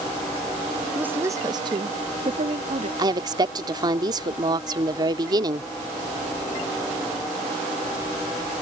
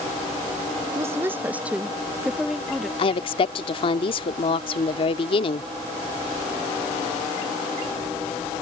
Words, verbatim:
Yes, Liz has too. Carefully added. I have expected to find these footmarks from the very beginning.